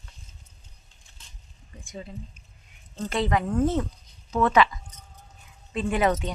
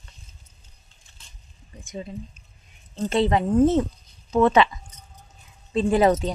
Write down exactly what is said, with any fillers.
చూడండి. ఇంకా ఇవన్నీ పూత పిందెలు అవుతాయి.